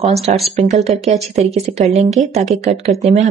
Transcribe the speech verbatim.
cornstarch sprinkle करके अच्छी तरीके से कर लेंगे ताकि कट करने में